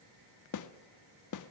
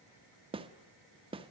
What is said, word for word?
(no speech)